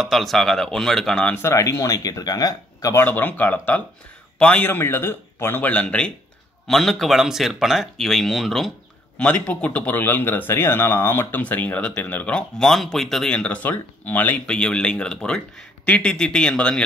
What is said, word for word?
காலத்தால் சாகாத ஒன்வேர்டுக்கான ஆன்சர் அடிமோனை கேட்டிருக்காங்க. கபாடபுரம் காலத்தால். பாயிரம் இல்லது பணுவல் அன்றே. மண்ணுக்கு வளம் சேர்ப்பன இவை மூன்றும். மதிப்பு கூட்டு பொருள்கள்ங்கிறது சரி, அதனால் ஆ மட்டும் சரிங்கிறத தெரிஞ்சிருக்கிறோம். வான் பொய்த்தது என்ற சொல் மழை பெய்யவில்லைங்கிறது பொருள். தீட்டி தீட்டி என்பதன்